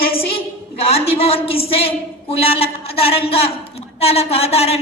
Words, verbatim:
చేసి గాంధీ భవన్ కి ఇస్తే కులాల ఆధారంగా మతాలకు ఆధారంగా